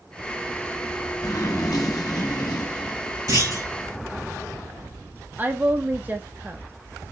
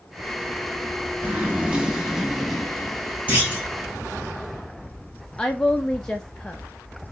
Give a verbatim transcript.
I've only just come.